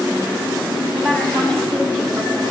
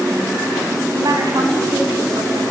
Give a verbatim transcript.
ba con